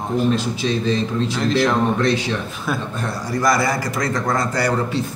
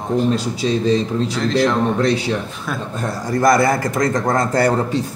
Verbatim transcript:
come succede in provincia di Bergamo, Brescia, arrivare anche a trenta quaranta euro a pizza.